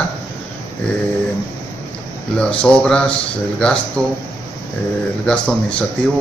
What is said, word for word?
eh, las obras, el gasto, eh, el gasto administrativo.